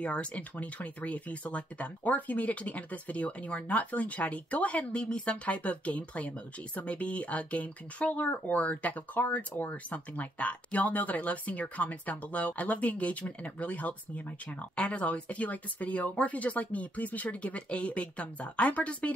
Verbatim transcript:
P Rs in twenty twenty-three if you selected them. Or if you made it to the end of this video and you are not feeling chatty, go ahead and leave me some type of gameplay emoji. So maybe a game controller or deck of cards or something like that. Y'all know that I love seeing your comments down below. I love the engagement and it really helps me and my channel. And as always, if you like this video or if you just like me, please be sure to give it a big thumbs up. I'm participating